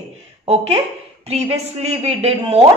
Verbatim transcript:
Okay, previously we did more,